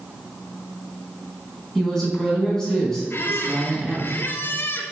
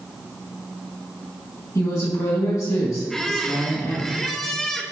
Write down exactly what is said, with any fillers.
He was a brother of Zeus, the sky and earth.